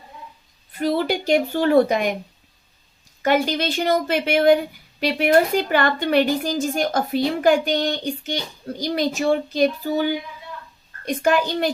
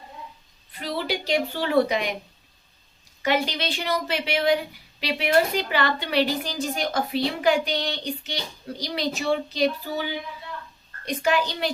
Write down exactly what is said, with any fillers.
Fruit capsule होता है। Cultivation of पेपेवर, पेपेवर से प्राप्त मेडिसिन जिसे अफीम कहते हैं, इसके इमेच्योर कैप्सूल इसका इमेच्योर